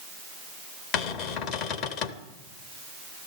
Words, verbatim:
(no speech)